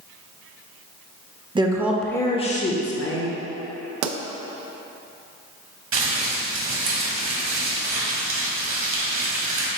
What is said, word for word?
They're called parachutes, right?